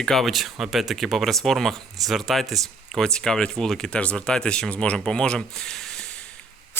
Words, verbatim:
Цікавить, опять-таки, по прес-формах, звертайтесь. Кого цікавлять вулики, теж звертайтесь, чим зможемо, поможемо.